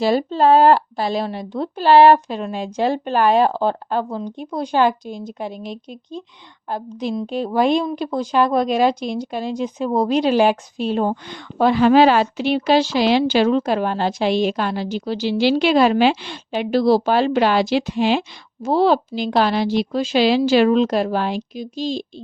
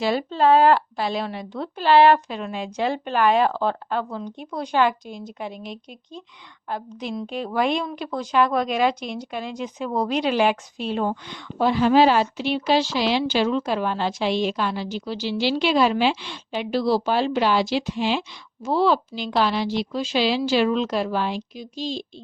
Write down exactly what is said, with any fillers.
जल पिलाया, पहले उन्हें दूध पिलाया फिर उन्हें जल पिलाया और अब उनकी पोशाक चेंज करेंगे, क्योंकि अब दिन के वही उनकी पोशाक वगैरह चेंज करें जिससे वो भी रिलैक्स फील हो। और हमें रात्रि का शयन जरूर करवाना चाहिए कान्हा जी को। जिन जिन के घर में लड्डू गोपाल विराजित हैं वो अपने कान्हा जी को शयन जरूर करवाएं, क्योंकि